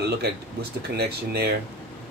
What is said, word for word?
Look at what's the connection there.